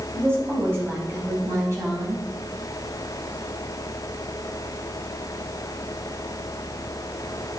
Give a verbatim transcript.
It was always like that with my John.